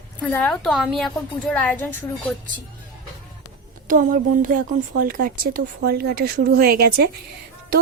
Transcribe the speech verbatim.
দাঁড়াও, তো আমি এখন পুজোর আয়োজন শুরু করছি। তো আমার বন্ধু এখন ফল কাটছে, তো ফল কাটা শুরু হয়ে গেছে। তো